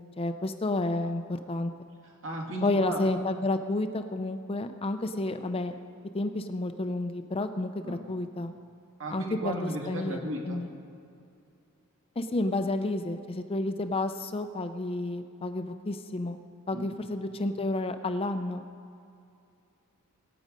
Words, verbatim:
ceh questo è importante. Ah, quindi Poi è la però sanità gratuita comunque, anche se vabbè i tempi son molto lunghi, però comunque è Okay. gratuita, Ah, quindi anche qua per gli l'università è stranieri, gratuita? quindi Eh sì, in base all'ISEE, ceh se tu hai l'ISEE basso paghi paghi pochissimo, paghi Mh. forse duecento euro a all'anno.